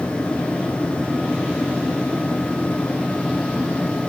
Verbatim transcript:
(no speech)